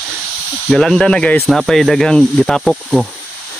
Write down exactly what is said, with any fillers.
galanda na guys, napay daghang gitapok ko.